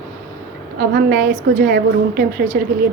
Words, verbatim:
अब हम मैं इसको जो है वो रूम टेम्परेचर के लिए